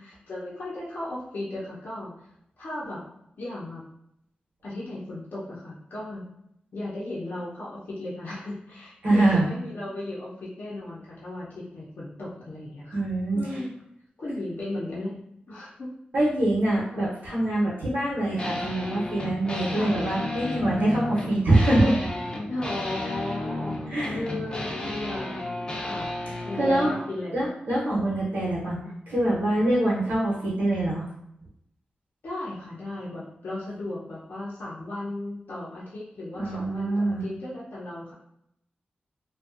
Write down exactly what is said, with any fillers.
จะไม่ค่อยได้เข้าออฟฟิศอะค่ะก็ถ้าแบบอย่างแบบอาทิตย์ไหนฝนตกอะค่ะก็อย่าได้เห็นเราเข้าออฟฟิศเลยค่ะคือจะไม่มีเราไปอยู่ออฟฟิศแน่นอนค่ะถ้าวันอาทิตย์ไหนฝนตกอะไรอย่างเงี้ยอืค่ะอืมมคุณหญิงเป็นเหมือนกันไหม เอ้ยหญิงน่ะแบบทำงานแบบที่บ้านเลยค่ะทำแบบว่าฟรีแลนซ์เลยก็เลยแบบว่าไม่มีวันได้เข้าออฟฟิศ อ๋อเออดีอ่ะค่ะเออคือแล้วฟรีแลนแล้วซ์แล้วของคุณกระแตล่ะก่อนคือแบบว่าเลือกวันเข้าออฟฟิศได้เลยเหรอได้ค่ะได้แบบเราสะดวกแบบว่าสามวันต่ออาทิตย์หรือว่าอ่สองวันต่ออาาทิตย์ก็แล้วแต่เราค่ะ